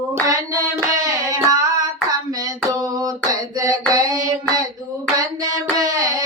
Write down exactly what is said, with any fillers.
मधुबन में हाथ में दो तज गए मधुबन में